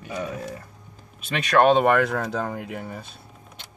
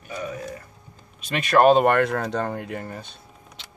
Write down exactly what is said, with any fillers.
Oh yeah. Just make sure all the wires are undone when you're doing this.